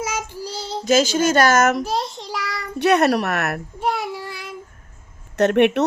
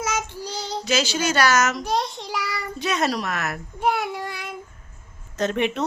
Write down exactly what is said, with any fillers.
जय श्रीराम, जय हनुमान. तर भेटू